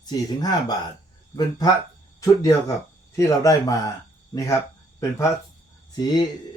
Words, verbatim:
สี่ถึงห้าบาทเป็นพระชุดเดียวกับที่เราได้มานี่ครับเป็นพระสี